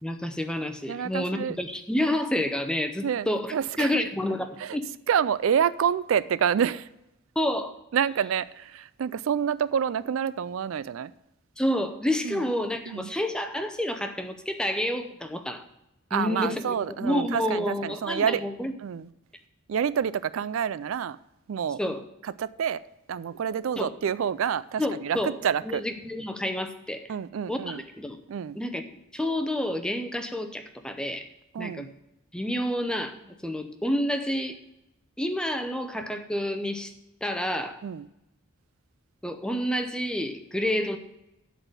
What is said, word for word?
昔話。もうなんか冷や汗がね、ずっね、と2確か日ぐらい止まんなかった。に。しかもエアコンってって感じ。そう、なんかね、なんかそんなところなくなると思わないじゃない？そう。で、しかも、なんかもう最初新しいの買ってもつけてあげようと思ったの。あ、めんまどあくさくそうだ、て。うん、もう、確かに確かもう、に、わそのかんやない。り、もう、これうん、やりとりとか考えるなら、そもうう、買っちゃって、あ、もうこれでどうぞっていう方が確かにそう楽っちゃそう、この楽。時期の買いますっうんてうん思ったんだけど、うんうんなんかちょうど減価償却とかで、うなんかん微妙な、その同じ今の価格にしたら、うん同じグレード